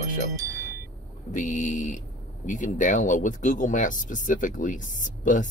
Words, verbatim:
show. The you can download with Google Maps specifically. Specifically